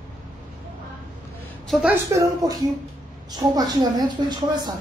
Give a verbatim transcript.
Só tá esperando um pouquinho os compartilhamentos para a gente começar.